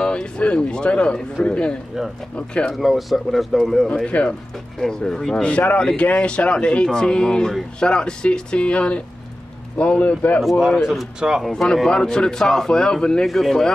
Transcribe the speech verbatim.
Oh, you feel me? Straight up, free game. Yeah. Okay. Just know what's up with us though, man. Okay. Shout out the gang. Shout out to eighteen. Shout out to sixteen hundred. Long live Backwood. From the bottom to the top forever, nigga. Forever.